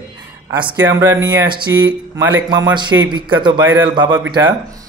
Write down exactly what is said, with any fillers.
আজকে আমরা নিয়ে আসছি মালেক মামার সেই বিখ্যাত ভাইরাল ভাপা পিঠা।